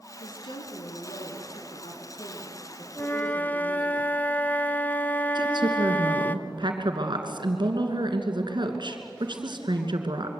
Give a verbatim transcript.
This gentleman alone took the opportunity. Kit took her home, packed her box, and bundled her into the coach, which the stranger brought.